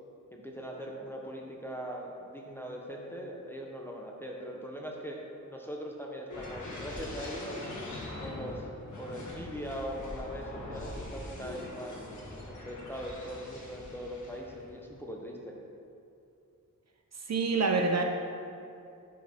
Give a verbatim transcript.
y empiecen a hacer una política digna o decente, ellos no lo van a hacer. Pero el problema es que nosotros también estamos, gracias a ellos, por, los, por el media o por las redes sociales, estamos cada vez más prestados todo el mundo en todos los países, y es un poco triste. Sí, la verdad